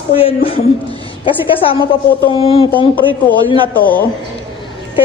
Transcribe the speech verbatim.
po yan, ma'am. Kasi kasama pa po tong concrete wall na to.